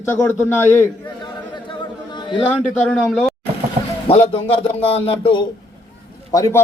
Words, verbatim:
రెచ్చగొడుతున్నాయి. ఇలాంటి తరుణంలో మళ్ళా దొంగ దొంగ అన్నట్టు పరిపాలన